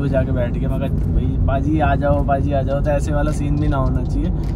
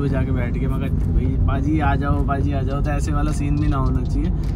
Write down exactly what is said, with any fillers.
तो जाके बैठ के मगर भाई बाजी आ जाओ बाजी आ जाओ, तो ऐसे वाला सीन भी ना होना चाहिए।